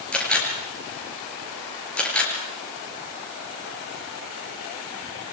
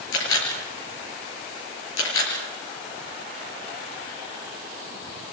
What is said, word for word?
(no speech)